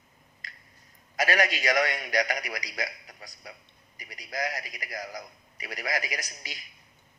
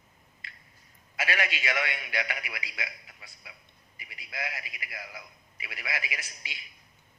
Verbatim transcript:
Ada lagi galau yang datang tiba-tiba tanpa sebab. Tiba-tiba hati kita galau, tiba-tiba hati kita sedih,